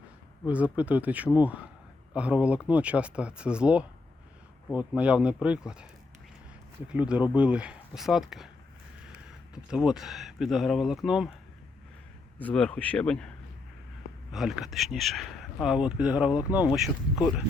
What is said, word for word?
Ви запитуєте, чому агроволокно часто це зло. От наявний приклад, як люди робили посадки. Тобто от під агроволокном зверху щебень, галька точніше, а от під агроволокном ось що